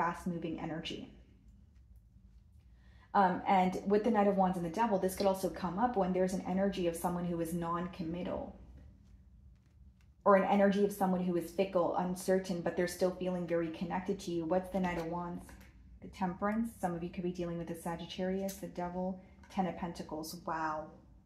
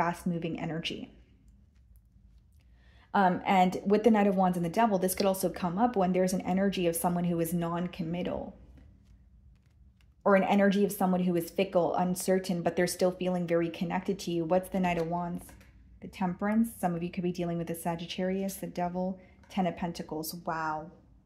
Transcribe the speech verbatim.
fast moving energy. Um, and with the Knight of Wands and the Devil, this could also come up when there's an energy of someone who is non-committal, or an energy of someone who is fickle, uncertain, but they're still feeling very connected to you. What's the Knight of Wands? The Temperance. Some of you could be dealing with the Sagittarius, the Devil, Ten of Pentacles. Wow.